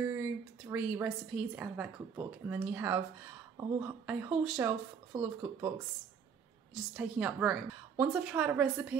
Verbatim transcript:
two, three recipes out of that cookbook, and then you have a whole, a whole shelf full of cookbooks just taking up room. Once I've tried a recipe